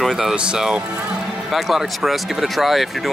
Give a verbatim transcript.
enjoy those. So Backlot Express, give it a try if you're doing